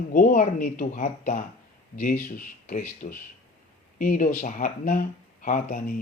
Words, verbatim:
goar ni Tuhata Yesus Kristus. Ido sahatna hatani